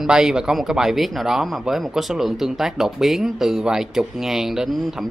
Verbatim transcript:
bay và có một cái bài viết nào đó mà với một cái số lượng tương tác đột biến từ vài chục ngàn đến thậm